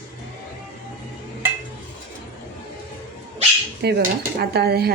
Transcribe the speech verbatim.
हे बघा आता ह्या